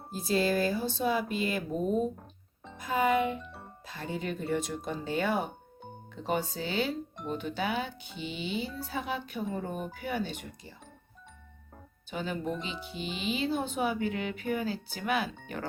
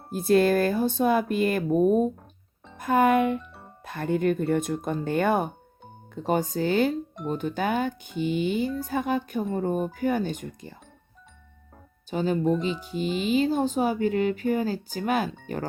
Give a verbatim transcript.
이제 허수아비의 목, 팔, 다리를 그려줄 건데요. 그것은 모두 다 긴 사각형으로 표현해 줄게요. 저는 목이 긴 허수아비를 표현했지만 여러분